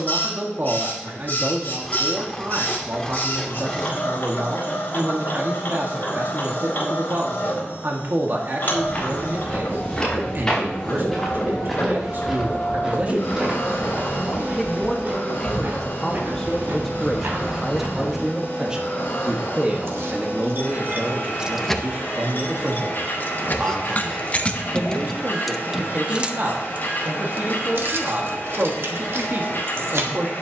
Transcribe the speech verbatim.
off a phone call last night. I dozed off four times while talking to Professor Ricardo Young, and when the Chinese ambassador asked me to sit up in the conference room, I'm told I actually swore to his face that anything personal didn't screw up our relationship. If you want to learn language as a popular source of inspiration for the highest artistry in the profession, you fail at a globally accredited institution formulated principle. The nearest train station is taken south, and proceed towards Shiraz, closer to the two teachers, and towards